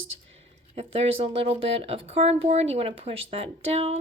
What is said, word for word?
If there's a little bit of cardboard, you want to push that down.